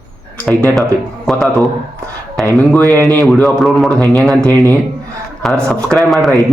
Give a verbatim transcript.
ಐದನೇ ಟಾಪಿಕ್ ಗೊತ್ತಾಯ್ತು. ಟೈಮಿಂಗು ಹೇಳಿ, ವಿಡಿಯೋ ಅಪ್ಲೋಡ್ ಮಾಡೋದು ಹೆಂಗೆ ಹೆಂಗೆ ಅಂತ ಹೇಳಿ. ಆದ್ರೆ ಸಬ್ಸ್ಕ್ರೈಬ್ ಮಾಡ್ರಿ.